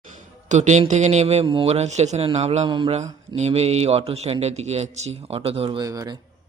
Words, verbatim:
তো ট্রেন থেকে নেমে মোগরা স্টেশনে নামলাম আমরা, নেমে এই অটো স্ট্যান্ডের দিকে যাচ্ছি, অটো ধরবো এবারে।